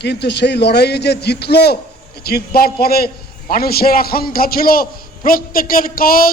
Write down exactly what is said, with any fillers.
কিন্তু সেই লড়াইয়ে যে জিতলো, জিতবার পরে মানুষের আকাঙ্ক্ষা ছিল প্রত্যেকের কাজ